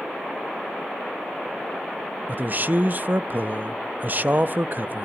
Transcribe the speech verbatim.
with her shoes for a pillow, a shawl for covering,